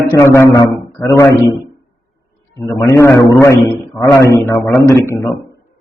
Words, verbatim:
தான் நாம் கருவாகி இந்த மனிதனாக உருவாகி ஆளாகி நாம் வளர்ந்திருக்கின்றோம்.